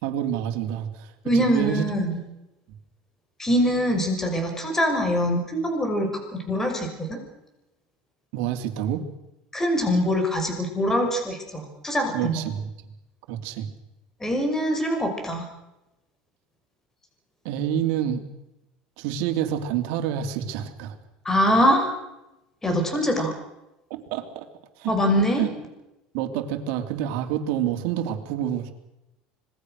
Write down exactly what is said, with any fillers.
사고를 막아준다. 그치, 그게 현실적. 왜냐면은 B는 진짜 내가 투자나 이런 큰 정보를 갖고 돌아올 수 있거든? 뭐 할 수 있다고? 큰 정보를 가지고 돌아올 수가 있어. 투자 같은 거. 그렇지. 그렇지. A는 쓸모가 없다. A는 주식에서 단타를 할 수 있지 않을까? 아? 야, 너 천재다. 아, 맞네? 넣었다 뺐다. 근데 아, 그것도 뭐 손도 바쁘고